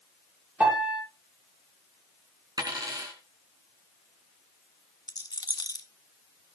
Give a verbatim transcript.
(no speech)